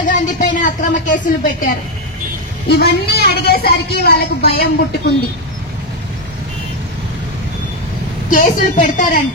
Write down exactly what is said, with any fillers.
గాంధీ పైన అక్రమ కేసులు పెట్టారు. ఇవన్నీ అడిగేసరికి వాళ్ళకు భయం పుట్టుకుంది. కేసులు పెడతారంట.